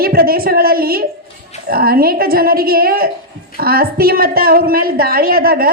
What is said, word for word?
ಈ ಪ್ರದೇಶಗಳಲ್ಲಿ ಅನೇಕ ಜನರಿಗೆ ಆಸ್ತಿ ಮತ್ತು ಅವ್ರ ಮೇಲೆ ದಾಳಿ ಆದಾಗ